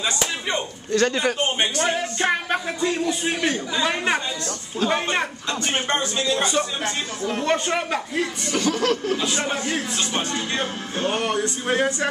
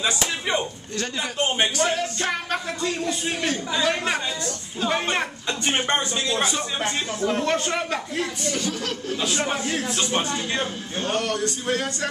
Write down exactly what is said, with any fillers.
La Silvio. Is that different? That don't make sense. Well, come back a team who sweep me. Why not? Why not? A team embarrassing back to the same team. Who show back hits? Show back hits. Just watch the game. Oh, you see what you're saying?